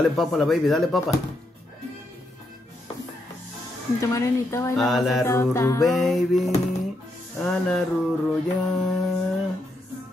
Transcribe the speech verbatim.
Dale papa a la baby, dale papa. Tu Marianita baila. A la Ruru baby, a la Ruru ya.